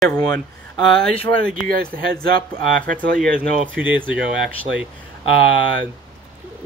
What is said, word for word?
Hey everyone, uh, I just wanted to give you guys the heads up. Uh, I forgot to let you guys know a few days ago actually. Uh,